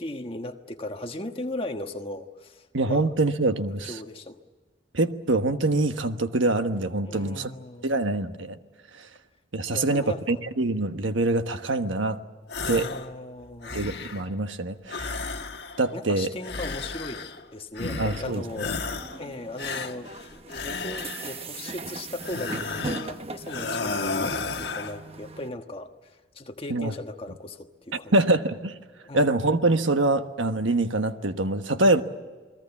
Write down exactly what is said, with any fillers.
リーになってから初めてぐらいのその、いや、まあ、本当にそうだと思いま受賞す。でしたもん。ペップは本当にいい監督ではあるんで、本う当に、それは間違いないので、いや、いや、さすがにやっぱプレミアでもやっぱ、リーグのレベルが高いんだなっあて、いうのもありましたね。だー、なんか視って、点が面白いですね。やっぱあ、り、あの、そうですか。えーあの、僕も突出した方がいいっていう、やっぱりそのチームがうまくいかないって、やっぱりなんか、ちょっと経験者だからこそっていう感じで。ういや、でも本当ん。にそれは、あの、理にかなってると思う。例えば、